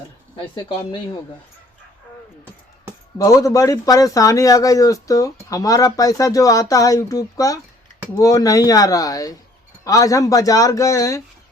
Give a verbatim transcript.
ऐसे काम नहीं होगा। बहुत बड़ी परेशानी आ गई दोस्तों, हमारा पैसा जो आता है यूट्यूब का वो नहीं आ रहा है। आज हम बाजार गए हैं